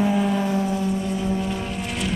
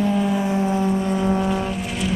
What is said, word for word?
(no speech)